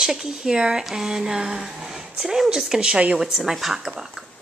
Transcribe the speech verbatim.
Chicky here, and uh, today I'm just going to show you what's in my pocketbook.